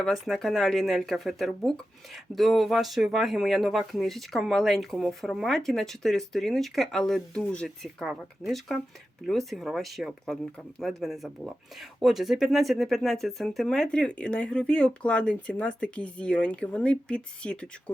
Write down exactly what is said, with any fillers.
Вас на каналі Нелька Фетербук. До вашої уваги моя нова книжечка в маленькому форматі на чотири сторіночки, але дуже цікава книжка, плюс ігрова ще обкладинка, ледве не забула. Отже, за п'ятнадцять на п'ятнадцять сантиметрів, і на ігровій обкладинці в нас такі зіроньки, вони під сіточкою.